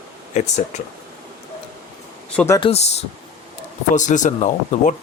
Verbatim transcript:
et cetera. So that is first lesson now. What